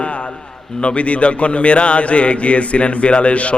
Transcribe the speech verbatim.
নবীজি যখন মিরাজে গিয়েছিলেন, বিলালের